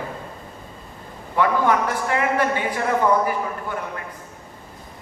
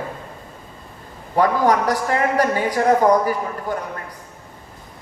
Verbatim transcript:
One who understands the nature of all these twenty-four elements